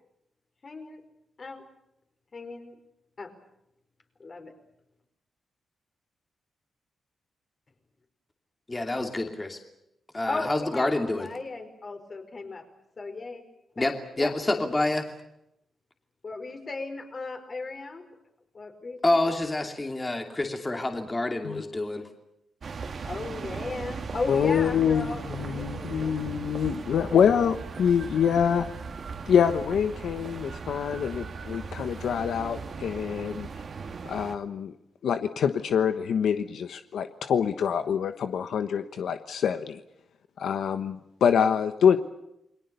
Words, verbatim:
hanging out, hanging out. Love it. Yeah, that was good, Chris. Uh, oh, how's the garden doing? Abaya also came up, so yay. Yep, yep. What's up, Abaya? What were you saying, uh, Ariel? What were you saying? Oh, I was just asking uh, Christopher how the garden was doing. Oh, yeah. Oh, oh yeah, girl. Well, yeah. Yeah, the rain came, it's fine, and it, it kind of dried out, and um, like the temperature and the humidity just like totally dropped. We went from one hundred to like seventy. Um, but uh, doing